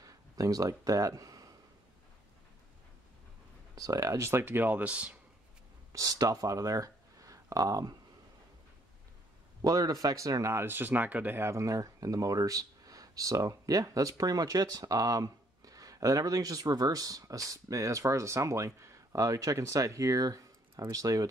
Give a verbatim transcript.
things like that. So yeah, I just like to get all this stuff out of there. Um, whether it affects it or not, it's just not good to have in there in the motors. So yeah, that's pretty much it. Um, and then everything's just reverse as, as far as assembling. Uh, you check inside here. Obviously,